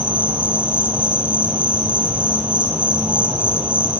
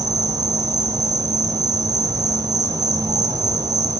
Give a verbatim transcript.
(no speech)